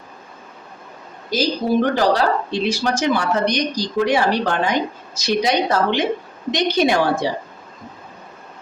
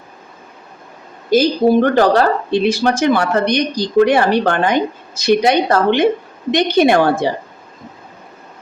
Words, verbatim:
এই কুমড়ো ডগা ইলিশ মাছের মাথা দিয়ে কি করে আমি বানাই সেটাই তাহলে দেখে নেওয়া যাক।